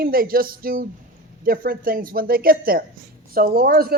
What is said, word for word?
They just do different things when they get there. So Laura's going